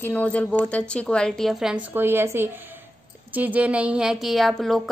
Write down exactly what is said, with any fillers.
की नोजल बहुत अच्छी क्वालिटी है फ्रेंड्स। कोई ऐसी चीज़ें नहीं है कि आप लोग